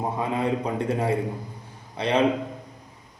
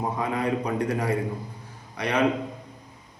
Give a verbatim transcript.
മഹാനായൊരു പണ്ഡിതനായിരുന്നു. അയാൾ